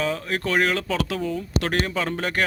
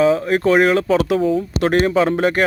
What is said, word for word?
ഈ കോഴികൾ പുറത്ത് പോവും, തൊടിയിലും പറമ്പിലൊക്കെ